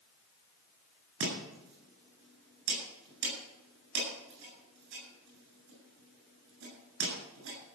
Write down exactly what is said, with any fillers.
(no speech)